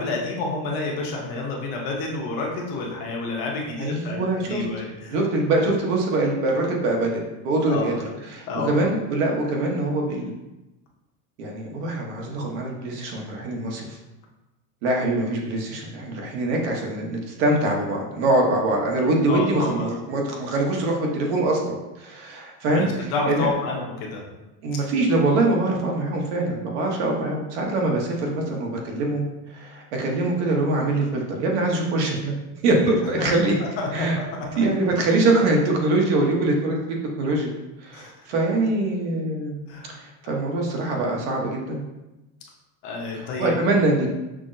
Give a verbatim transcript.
القديمة وهم لأ يا باشا إحنا يالّا بينا بادل وراكت والحياة والألعاب الجديدة بتاعة أيوه شُفت، أيوه، أيوه. شُفت بقى شُفت بُص بقى ال بقى الراكت بقى بادل بauto-radiator آه، آه. وكمان لأ وكمان هو بال يعني بابا إحنا عاوزين ناخد معانا البلايستيشن وإحنا رايحين المصيف، لأ يا حبيبي ما فيش بلايستيشن إحنا رايحين هناك عشان ن نستمتع ببعض، نقعد مع بعض، أنا الوِدّ وِدّي ما خ الله، ما الله. ما تخ ما تخلّيكوش تروحوا بالتليفون أصلًا، فاهم؟ مش بتعرف إن تقعد معاهم وكده. ما فيش ده والله ما باعرف أقعد معاهم فعلًا، ما باعرفش أقعد معاهم، ساعات لمّا باسافر مثلًا وباكلمهم، أكلمه كده ألاقيه عامل لي فلتر، يا ابني عايز أشوف وشّك يا ابني، يا ابني الله يخلّيك، يعني ما تخلّينيش أكره التكنولوجيا واليوم اللي اتولدت فيه التكنولوجيا، فيعني فالموضوع الصراحة بقى صعب جدًا. آآ طيب وأتمنى إن